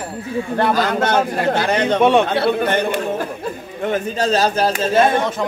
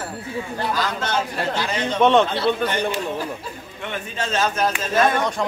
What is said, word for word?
বলো কি বলতে বলো বলো